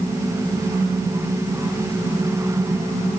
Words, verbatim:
(no speech)